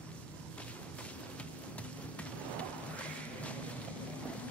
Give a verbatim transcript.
(no speech)